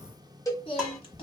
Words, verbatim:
(no speech)